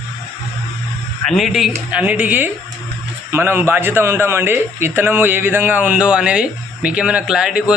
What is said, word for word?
అన్నిటి అన్నిటికీ మనం బాధ్యత ఉంటామండి. విత్తనము ఏ విధంగా ఉందో అనేది మీకు ఏమైనా క్లారిటీ